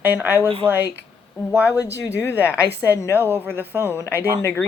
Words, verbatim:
And I was like, why would you do that? I said no over the phone. I didn't agree.